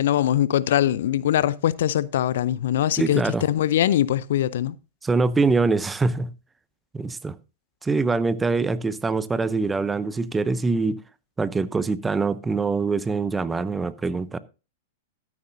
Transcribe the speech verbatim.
no vamos a encontrar ninguna respuesta exacta ahora mismo, ¿no? Así Sí, que que estés claro, muy bien y pues cuídate, ¿no? son opiniones. Listo. Sí, igualmente ahí- aquí estamos para seguir hablando si quieres y cualquier cosita no, no dudes en llamarme o a preguntar.